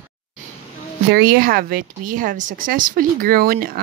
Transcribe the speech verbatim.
there you have it. We have successfully grown